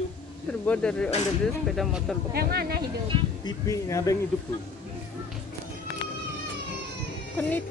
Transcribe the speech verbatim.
Terbuat dari onderdil sepeda motor bekas. Yang mana hidup? T V yang ada yang hidup tuh. Kenit.